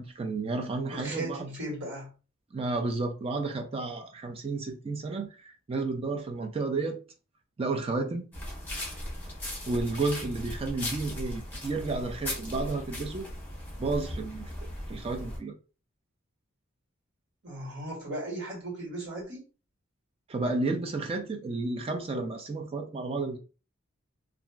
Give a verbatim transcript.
محدش كان يعرف عنه حاجة، متخيل كان وبعد فين بقى؟ ما بالظبط بعد خ- بتاع خمسين ستين سنة الناس بتدور في المنطقة ديت، لقوا الخواتم، والجزء اللي بيخلي الدي ان ايه يرجع للخاتم بعد ما تلبسه باظ في ال- في الخواتم كلها. اها، فبقى اي حد ممكن يلبسه عادي. فبقى اللي يلبس الخاتم الخمسة لما قسموا الخواتم على بعض